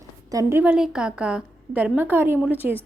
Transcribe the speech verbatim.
తండ్రి వలె కాక ధర్మకార్యములు చేస్తూ